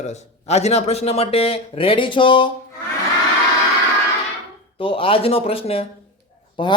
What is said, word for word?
સરસ. આજના પ્રશ્ન માટે રેડી છો? તો આજનો પ્રશ્ન